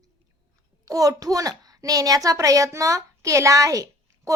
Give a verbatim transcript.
कोठून नेण्याचा प्रयत्न केला आहे.